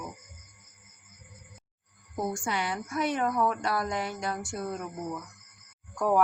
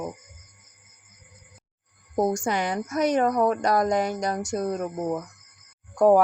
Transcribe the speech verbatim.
ពូសានភ័យរហូតដល់លែងដឹងឈ្មោះរបស់គាត់